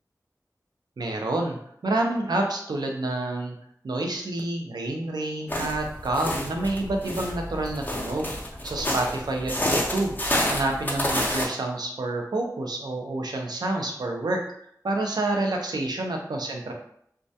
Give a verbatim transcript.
Meron. Maraming apps tulad ng Noisely, RainRain, at Calm na may iba't ibang natural na tunog. Sa Spotify at YouTube, hanapin ang nature sounds for focus o ocean sounds for work para sa relaxation at concentra-